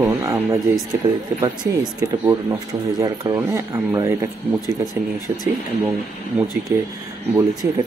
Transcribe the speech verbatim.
এখন আমরা যে স্কেটটা দেখতে পাচ্ছি স্কেটটা পুরো নষ্ট হয়ে যাওয়ার কারণে আমরা এটাকে মুচির কাছে নিয়ে এসেছি এবং মুচিকে বলেছি এটা